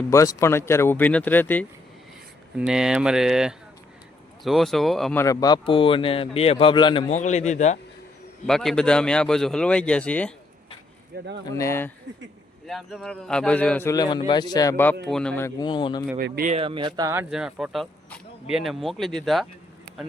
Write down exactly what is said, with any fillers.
બસ પણ અત્યારે ઊભી નથી રહેતી અને અમારે જોશો અમારા બાપુ અને બે ભાભલાને મોકલી દીધા, બાકી બધા અમે આ બાજુ હલવાઈ ગયા છીએ. અને આ બાજુ સુલેમાન બાદશાહ, બાપુ અને અમે ગુણો અને અમે ભાઈ બે અમે હતા આઠ જણા ટોટલ, બેને મોકલી દીધા.